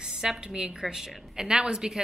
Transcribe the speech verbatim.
accept me in Christian. And that was because